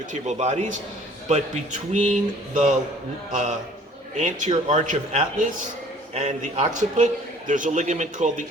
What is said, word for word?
vertebral bodies, but between the uh, anterior arch of atlas and the occiput, there's a ligament called the